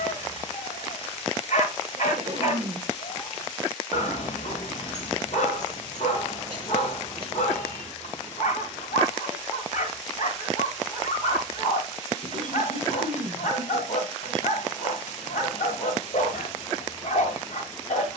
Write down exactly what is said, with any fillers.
(no speech)